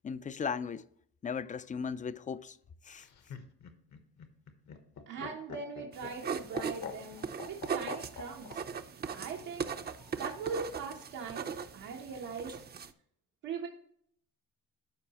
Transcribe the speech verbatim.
in fish language. Never trust humans with hopes. And then we tried to bribe them with tiny crumbs. I think that was the first time I realized pre-